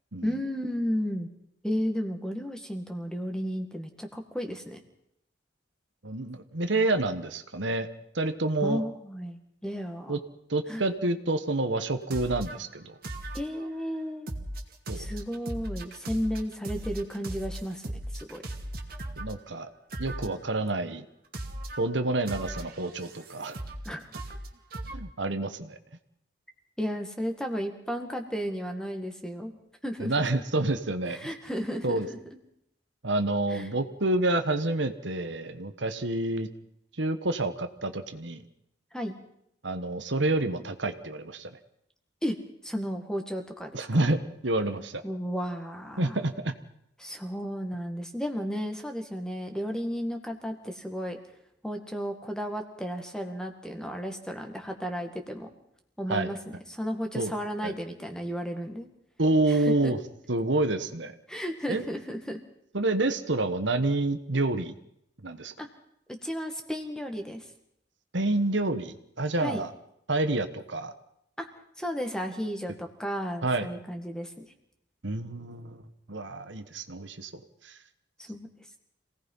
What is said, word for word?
ううん。ーん。えー、でもご両親とも料理人ってめっちゃかっこいいですね。レアなんですかね。二人とも、はい。レア。ど、どっちかというと、その和食なんですけど、えー、そう。すごい。洗練されてる感じがしますね。すごい。なんか、よくわからない、とんでもない長さの包丁とかありますね。いや、それ多分一般家庭にはないですよ。な、そうですよね。そうです。あの、僕が初めて昔、中古車を買った時に、はい。あの、それよりも高いって言われましたね。え、その包丁とかですか？言われました。うわー。そうなんです。でもね、そうですよね。料理人の方ってすごい包丁こだわってらっしゃるなっていうのはレストランで働いてても思いはい。ますね。その包丁そうで触らないすね。でみたいな言われるんで。おー、すごいですね。え、それレストランは何料理なんですか？あ、うちはスペイン料理です。スペイン料理。あ、じはい。ゃあ、パエリアとか。あ、そうです。アヒージョとか、はい。そういう感じですね。うーん。うわあ、いいですね。美味しそう。そうです。